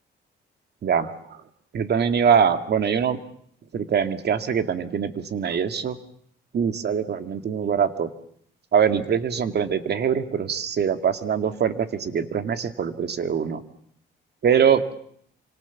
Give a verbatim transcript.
Ya. Yo también iba, bueno, hay uno cerca de mi casa que también tiene piscina y eso, y sale realmente muy barato. A ver, el precio son treinta y tres euros, pero se la pasan dando ofertas que sí que tres meses por el precio de uno. Pero